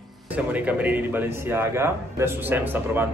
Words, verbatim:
Siamo nei camerini di Balenciaga, adesso Sam sta provando